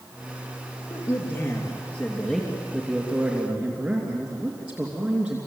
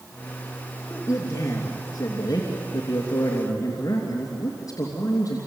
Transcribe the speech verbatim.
Good dad, said Billy, with the authority of an emperor, and his look spoke volumes of